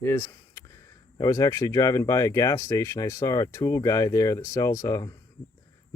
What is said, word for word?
is I was actually driving by a gas station. I saw a tool guy there that sells a